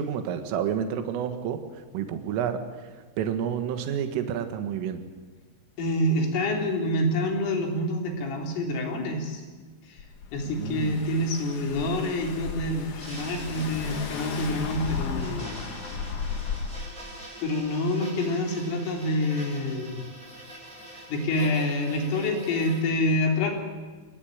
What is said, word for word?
como tal. O sea, obviamente lo conozco, muy popular, pero no, no sé de qué trata muy bien. Eh, está en, está en uno de los mundos de Calabozos y Dragones. Así que Mm, tiene su lore y todo el personaje de Calabozos y Dragones, pero, pero no, más que nada se trata de, de que la historia es que te atrapa